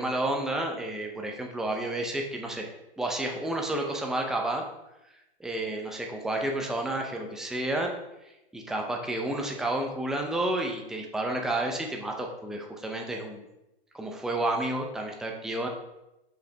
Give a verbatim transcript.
mala onda, eh, por ejemplo, había veces que, no sé, vos hacías una sola cosa mal capaz, eh, no sé, con cualquier personaje o lo que sea, y capaz que uno se acabó enculando y te disparó en la cabeza y te mató, porque justamente es un, como fuego amigo, también está activa.